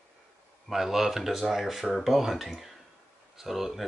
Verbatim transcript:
my love and desire for bow hunting. So